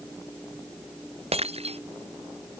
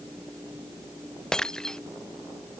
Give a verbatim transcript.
(no speech)